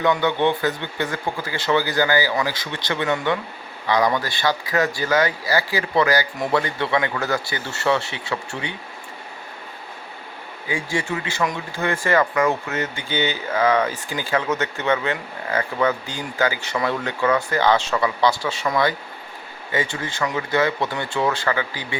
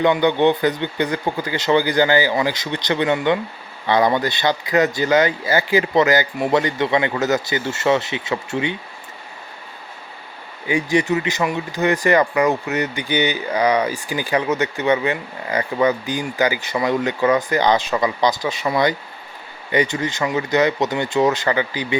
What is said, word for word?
On the go Facebook পেজের পক্ষ থেকে সবাইকে জানাই অনেক শুভেচ্ছা অভিনন্দন। আর আমাদের সাতক্ষীরা জেলায় একের পর এক মোবাইলের দোকানে ঘটে যাচ্ছে দুঃসাহসিক সব চুরি। এই যে চুরিটি সংঘটিত হয়েছে আপনারা উপরের দিকে স্ক্রিনে খেয়াল করে দেখতে পারবেন, একবার দিন তারিখ সময় উল্লেখ করা আছে। আজ সকাল পাঁচটার সময় এই চুরিটি সংঘটিত হয়। প্রথমে চোর শাটারটি